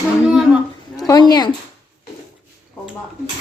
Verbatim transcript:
con luôn con nhỉ con